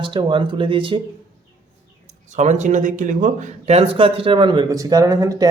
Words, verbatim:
লাস্টে ওয়ান তুলে দিয়েছি, সমান চিহ্ন দিয়ে কি লিখবো, ট্যান স্কোয়ার থিটার মান বের করছি, কারণ এখানে